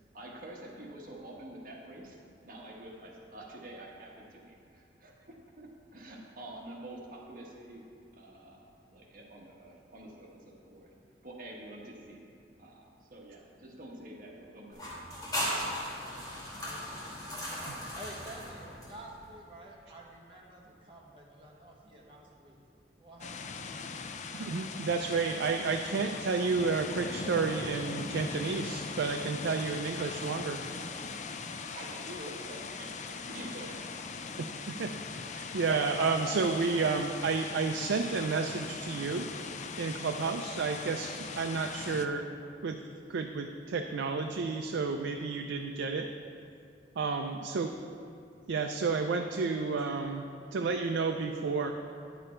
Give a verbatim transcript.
I curse at people so often with that phrase. Now I realize uh, today I happened to me. On the most publicity, uh, like on the on the surface of the word, for everyone to see. Uh, so yeah, just don't say that. Don't go. Hey, last week, right? I remember to come, but you are not here last week. What? That's right. I, I can't tell you a quick story in Cantonese, but I can tell you in English longer. Yeah, um, so we, um, I, I sent a message to you in Clubhouse. I guess I'm not sure with good with technology, so maybe you didn't get it. Um, so yeah, so I went to um, to let you know before.